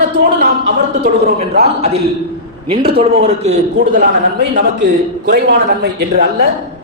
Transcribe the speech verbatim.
தோடு நாம் அமர்ந்து தொழுகிறோம் என்றால் அதில் நின்று தொழுபவருக்கு கூடுதலான நன்மை, நமக்கு குறைவான நன்மை என்று அல்ல.